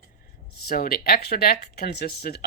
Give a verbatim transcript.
So the extra deck consisted